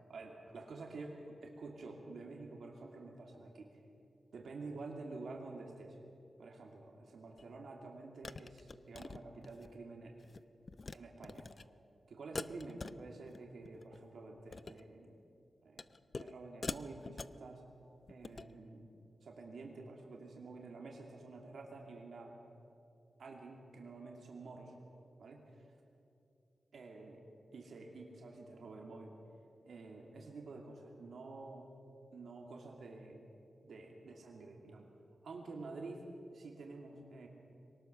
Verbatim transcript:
A ver, las cosas que yo escucho de México, por ejemplo, me pasan aquí. Depende igual del lugar donde estés. Por ejemplo, en Barcelona actualmente es, digamos, la capital del crimen en, en España. ¿Que ¿Cuál es el crimen? Pues puede ser de que, por ejemplo, te, te, te roben el móvil, pues estás eh, o sea, pendiente, por ejemplo, tienes el móvil en la mesa, estás en una terraza y venga alguien, que normalmente son moros, ¿vale? Eh, y, se, y sabes si te roba el móvil. Eh, ese tipo de cosas, no, no cosas de, de, de sangre, digamos. Aunque en Madrid sí tenemos eh,